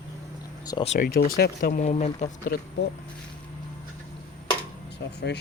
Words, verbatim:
So Sir Joseph, the moment of truth po. So first